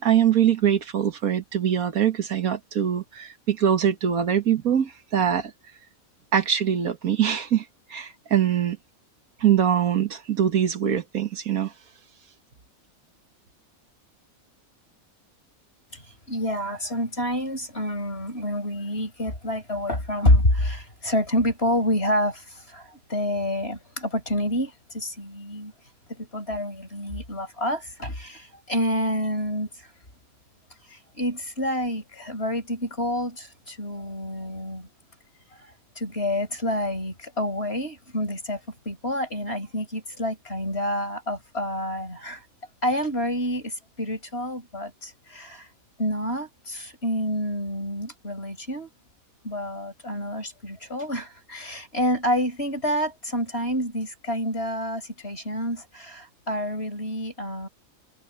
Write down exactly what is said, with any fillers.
I am really grateful for it to be other because I got to be closer to other people that actually love me and don't do these weird things, you know? Yeah, sometimes um, when we get like away from certain people, we have the opportunity to see the people that really love us, and it's like very difficult to to get like away from this type of people, and I think it's like kind of uh, I am very spiritual, but not in religion, but another spiritual. And I think that sometimes these kind of situations are really. Um,